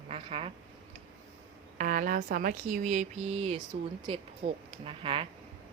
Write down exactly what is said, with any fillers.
นะคะอ่าลาวสามัคคี วี ไอ พี ศูนย์ เจ็ด หกนะคะ